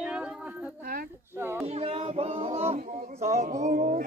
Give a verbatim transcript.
Sabu